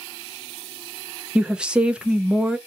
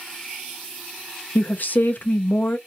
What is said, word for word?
You have saved me more